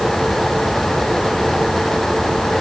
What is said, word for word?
(no speech)